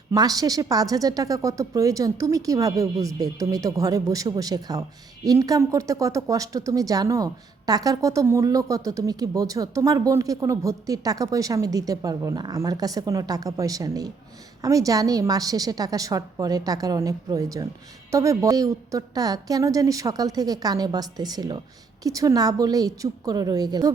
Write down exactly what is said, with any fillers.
মাস শেষে পাঁচ হাজার টাকা কত প্রয়োজন তুমি কিভাবে বুঝবে? তুমি তো ঘরে বসে বসে খাও। ইনকাম করতে কত কষ্ট তুমি জানো? টাকার কত মূল্য কত তুমি কি বোঝো? তোমার বোনকে কোনো ভর্তির টাকা পয়সা আমি দিতে পারবো না, আমার কাছে কোনো টাকা পয়সা নেই। আমি জানি মাস শেষে টাকা শর্ট পড়ে, টাকার অনেক প্রয়োজন। তবে এই উত্তরটা কেন জানি সকাল থেকে কানে বাজতেছিল, কিছু না বলেই চুপ করে রয়ে গেল।